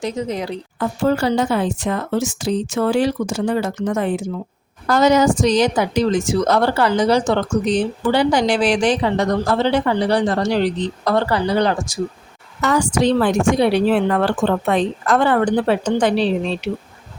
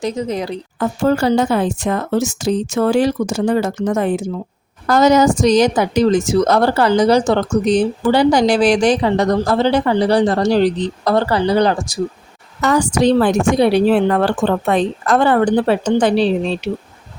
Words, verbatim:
അകത്തേക്ക് കയറി. അപ്പോൾ കണ്ട കാഴ്ച ഒരു സ്ത്രീ ചോരയിൽ കുതിർന്നു കിടക്കുന്നതായിരുന്നു. അവർ ആ സ്ത്രീയെ തട്ടി വിളിച്ചു. അവർ കണ്ണുകൾ തുറക്കുകയും ഉടൻ തന്നെ വേദയെ കണ്ടതും അവരുടെ കണ്ണുകൾ നിറഞ്ഞൊഴുകി. അവർ കണ്ണുകൾ അടച്ചു. ആ സ്ത്രീ മരിച്ചു കഴിഞ്ഞു എന്നവർക്ക് ഉറപ്പായി. അവർ അവിടുന്ന് പെട്ടെന്ന് തന്നെ എഴുന്നേറ്റു.